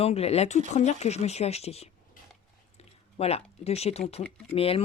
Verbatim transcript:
La toute première que je me suis achetée. Voilà, de chez Tonton. Mais elle